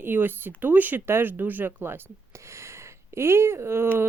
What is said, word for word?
І ось ці туші теж дуже класні. І е,